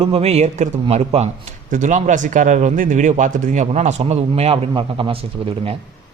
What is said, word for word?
குடும்பமே ஏற்கிறது மறுப்பாங்க. இந்த துலாம் ராசிக்காரர் வந்து இந்த வீடியோ பார்த்துட்டீங்க அப்படின்னா நான் சொன்னது உண்மையா அப்படின்னு மறக்காம கமெண்ட்ஸ் விடுங்க.